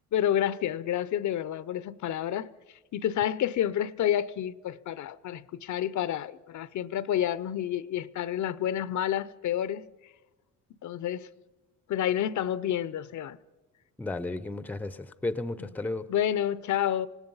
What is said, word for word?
Pero gracias, gracias de verdad por esas palabras. Y tú sabes que siempre estoy aquí, pues, para, para escuchar y para, y para siempre apoyarnos y, y estar en las buenas, malas, peores. Entonces, pues ahí nos estamos viendo, Seba. Dale, Vicky, muchas gracias. Cuídate mucho, hasta luego. Bueno, chao.